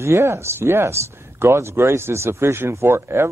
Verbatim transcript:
Yes, yes. God's grace is sufficient for every